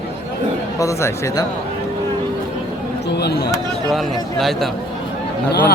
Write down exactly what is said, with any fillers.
কত চাই সেই দাম? চুয়ান্ন চুয়ান্ন লাইট দাম। আর